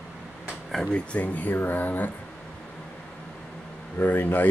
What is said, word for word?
everything here on it. Very nice.